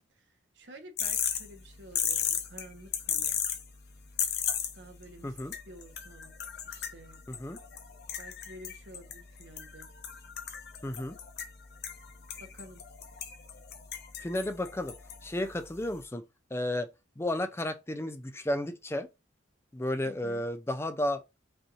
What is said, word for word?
Şöyle belki şöyle bir şey olabilir. Hani karanlık kalıyor. Daha böyle bir, hı hı. bir ortam. İşte. Hı hı. Belki böyle bir şey olabilir finalde. Hı hı. Bakalım. Finale bakalım. Şeye katılıyor musun? Ee, bu ana karakterimiz güçlendikçe böyle e, daha da